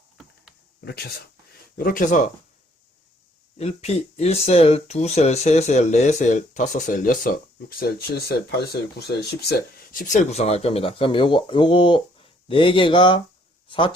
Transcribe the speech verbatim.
이렇게 해서 이렇게 해서 일 피, 일 셀, 이 셀, 삼 셀, 사 셀, 오 셀, 육, 육 셀, 칠 셀, 팔 셀, 구 셀, 십 셀, 십 셀 구성할 겁니다. 그럼 요거 요거 네 개가